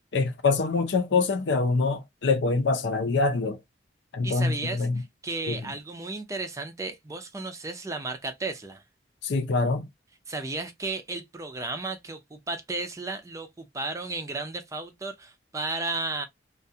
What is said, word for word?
Es, pasan muchas cosas que a uno le pueden pasar a diario. ¿Y Entonces, sabías bueno, que sí, algo muy interesante, vos conocés la marca Tesla? sí, claro. ¿Sabías que el programa que ocupa Tesla lo ocuparon en Grand Theft Auto para